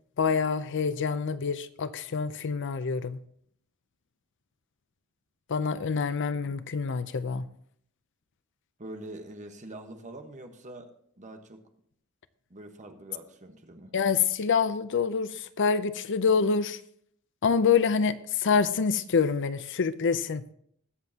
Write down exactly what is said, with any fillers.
Bayağı heyecanlı bir aksiyon filmi arıyorum. Bana önermen mümkün mü acaba? Böyle e, silahlı falan mı yoksa daha çok böyle farklı bir aksiyon türü mü? Yani silahlı da olur, süper güçlü de olur. Ama böyle hani sarsın istiyorum beni, sürüklesin.